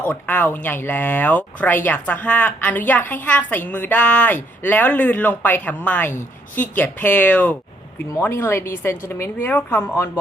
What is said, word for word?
อดเอาใหญ่แล้วใครอยากจะห้ากอนุญาตให้ห้ากใส่มือได้แล้วลืนลงไปแถมใหม่ขี้เกียจเพล Good morning ladies and gentlemen welcome on